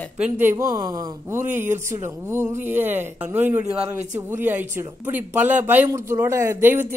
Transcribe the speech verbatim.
பெண் தெய்வம் ஊரே எரிச்சிடும், ஊரையே நோய் நொடி வர வச்சு ஊரே அழிச்சிடும். இப்படி பல பயமுறுத்தலோட தெய்வத்தை